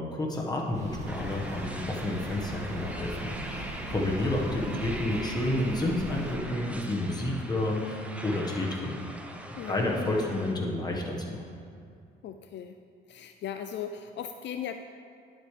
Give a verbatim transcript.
Kurze Atemrituale an offenen Fenstern können auch helfen. Kombiniere Aktivitäten mit schönen Sinneseindrücken wie Musik hören oder Tee trinken. Kleine Mhm. Erfolgsmomente leichter zu machen. Okay. Ja, also oft gehen ja